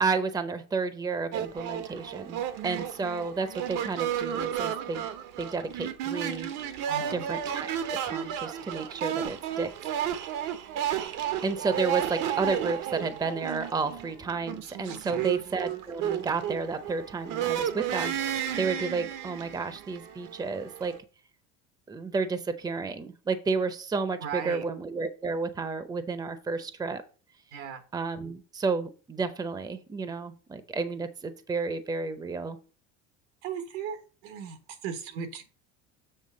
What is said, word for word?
I was on their third year of implementation, and so that's what they kind of do is is they they dedicate three different tracks, um, just to make sure that it sticks. And so there was, like, other groups that had been there all three times, and so they said when we got there that third time when I was with them, they would be like, "Oh my gosh, these beaches, like, they're disappearing." Like, they were so much bigger Right. when we were there with our within our first trip. Yeah. Um, so definitely, you know, like, I mean, it's it's very, very real. And was there to switch